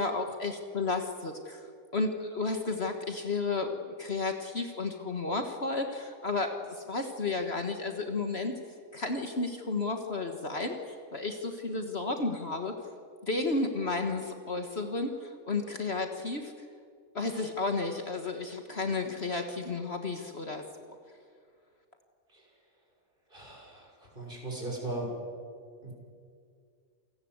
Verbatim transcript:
ja auch echt belastet. Und du hast gesagt, ich wäre kreativ und humorvoll, aber das weißt du ja gar nicht. Also im Moment kann ich nicht humorvoll sein, weil ich so viele Sorgen habe wegen meines Äußeren, und kreativ weiß ich auch nicht. Also ich habe keine kreativen Hobbys oder so. Ich muss erstmal